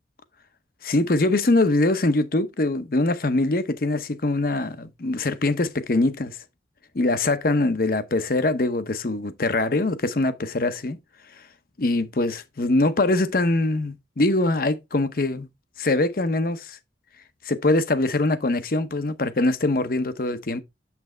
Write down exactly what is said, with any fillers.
Sí, pues yo he visto unos videos en YouTube de, de una familia que tiene así como una serpientes pequeñitas y las sacan de la pecera, digo, de su terrario, que es una pecera así, y pues, pues no parece tan, digo, hay como que se ve que al menos se puede establecer una conexión, pues, ¿no? Para que no esté mordiendo todo el tiempo.